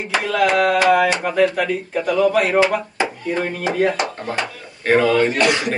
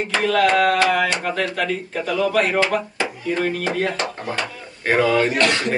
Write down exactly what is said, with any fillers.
Gila, yang kata tadi kata lo apa, hero apa? Hero ininya dia. Apa? Hero ini